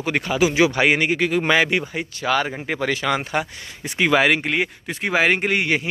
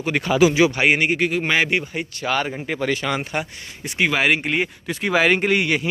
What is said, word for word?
को दिखा दूं जो भाई यानी कि क्योंकि मैं भी भाई चार घंटे परेशान था इसकी वायरिंग के लिए। तो इसकी वायरिंग के लिए यहीं